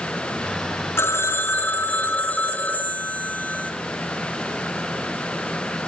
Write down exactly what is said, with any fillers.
(no speech)